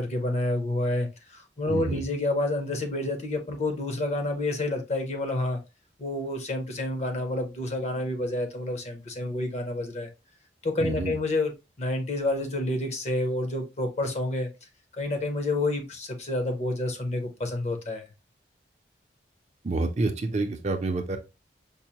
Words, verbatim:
करके बनाया हुआ है। मतलब वो हुँ, हुँ। डीजे की आवाज़ अंदर से बैठ जाती है कि अपन को दूसरा गाना भी ऐसा ही लगता है कि मतलब हाँ, वो वो सेम टू सेम गाना मतलब दूसरा गाना भी बजा है तो मतलब सेम टू सेम वही गाना बज रहा है। तो कहीं हुँ, न कहीं हुँ। मुझे नाइंटीज़ वाले जो लिरिक्स है और जो प्रॉपर सॉन्ग है, कहीं न कहीं मुझे वही सबसे ज़्यादा बहुत ज़्यादा सुनने को पसंद होता है। बहुत ही अच्छी तरीके से आपने बताया।